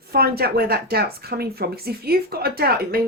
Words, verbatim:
find out where that doubt's coming from, because if you've got a doubt, it means